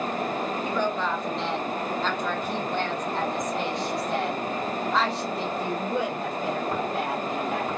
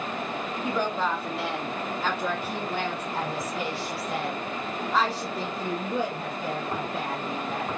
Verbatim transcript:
He broke off, and then, after a keen glance at his face, she said, "I should think you would have been a bad man then."